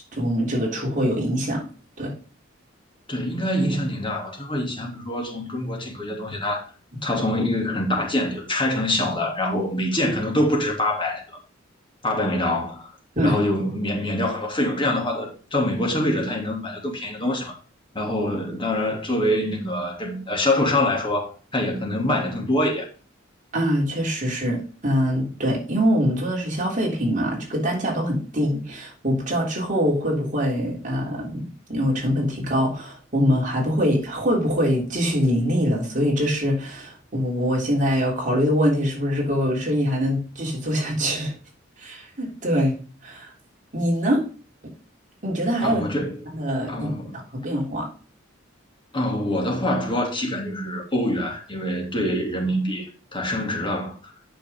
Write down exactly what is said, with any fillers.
对我们这个出货有影响。对，对，应该影响挺大。我听说以前，比如说从中国进口一些东西，它它从一个很大件就拆成小的，然后每件可能都不止八百那个八百美刀，然后就免免掉很多费用。这样的话，到美国消费者他也能买到更便宜的东西嘛。然后当然作为那个呃销售商来说，他也可能卖的更多一点。啊，确实是，嗯，对，因为我们做的是消费品嘛，这个单价都很低，我不知道之后会不会，呃，因为成本提高，我们还不会会不会继续盈利了，所以这是我我现在要考虑的问题，是不是这个生意还能继续做下去？对，你呢？你觉得还啊，有我这它的啊影响和变化？呃，我的话主要体感就是欧元，因为对人民币它升值了，